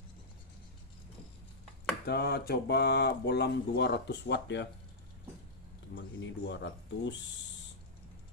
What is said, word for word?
Kita coba bolam dua ratus watt ya teman, ini dua ratus.